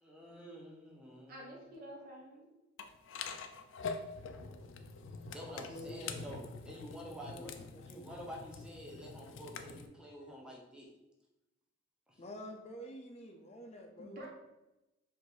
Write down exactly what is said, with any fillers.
I miss you though, Fahmy. That's what I'm saying though. And you wonder why you wonder why he said let him fuck because you playing with him like that. Nah, bro, he ain't even on that, bro.